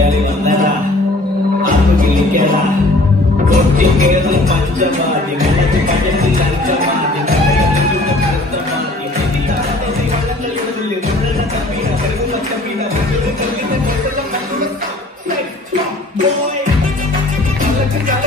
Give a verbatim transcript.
Boy